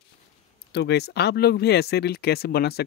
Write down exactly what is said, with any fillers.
तो गाइस आप लोग भी ऐसे रील कैसे बना सकते